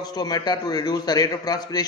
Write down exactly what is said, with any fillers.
stomata to reduce the rate of transpiration.